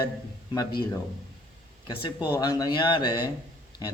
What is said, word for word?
mabilog. Kasi po ang nangyari,